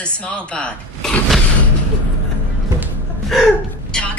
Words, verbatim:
A small bot. Talk